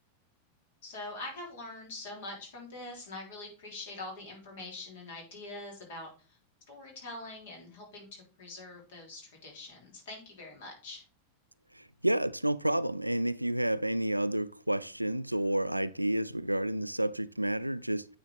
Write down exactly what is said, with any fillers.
So I have learned so much from this, and I really appreciate all the information and ideas about storytelling and helping to preserve those traditions. Thank you very much. Yeah, it's no problem. And if you have any other questions or ideas regarding the subject matter, just